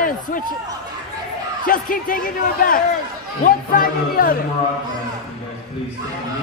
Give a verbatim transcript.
And switch it. Just keep taking to it back. One side to the other.